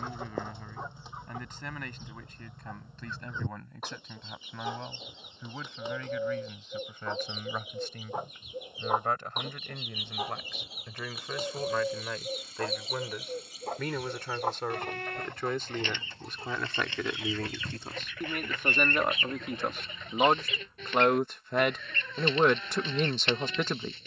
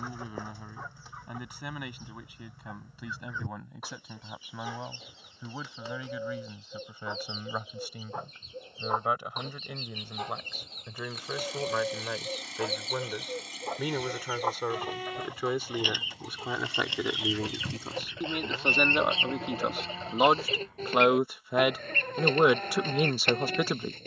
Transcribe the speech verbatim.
moving in a hurry, and the determination to which he had come pleased everyone, excepting perhaps Manuel, who would, for very good reasons, have preferred some rapid steamboat. There were about a hundred Indians and blacks, and during the first fortnight in May, they did wonders. Mina was a trifle sorrowful, but the joyous Lena was quite unaffected at leaving Iquitos. He made the fazenda of Iquitos, lodged, clothed, fed, in a word, took me in so hospitably.